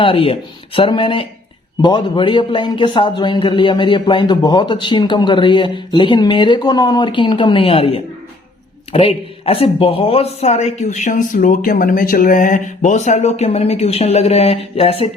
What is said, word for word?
आ रही है सर मैंने बहुत बड़ी अपलाइन के साथ ज्वाइन कर लिया, मेरी अपलाइन तो बहुत अच्छी इनकम कर रही है लेकिन मेरे को नॉन वर्किंग इनकम नहीं आ रही है, राइट right? ऐसे बहुत सारे क्वेश्चंस लोग के मन में चल रहे हैं, बहुत सारे लोग के मन में क्वेश्चन लग रहे हैं, ऐसे